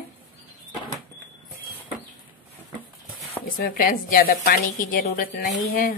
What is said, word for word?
इसमें फ्रेंड्स ज्यादा पानी की जरूरत नहीं है।